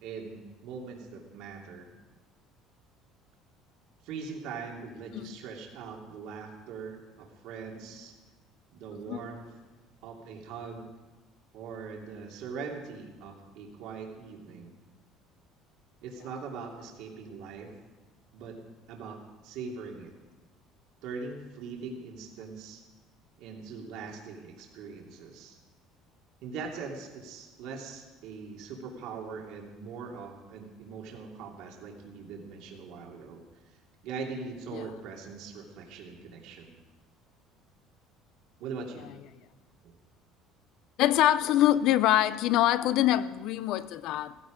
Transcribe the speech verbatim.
in moments that matter. Freezing time let you stretch out the laughter of friends, the warmth of a hug, or the serenity of a quiet evening. It's not about escaping life, but about savoring it, turning fleeting instants into lasting experiences. In that sense, it's less a superpower and more of an emotional compass, like you did mention a while ago, guiding you Yeah. toward presence, reflection, and connection. What about you? Yeah, yeah, yeah. That's absolutely right. You know, I couldn't agree more to that.